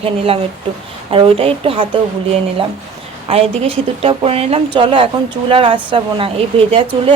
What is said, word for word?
খেয়ে নিলাম একটু, আর ওইটাই একটু হাতেও বুলিয়ে নিলাম। আর এদিকে সিঁদুরটাও পরে নিলাম। চলো এখন চুল আর আঁচড়াবো না, এই ভেজা চুলে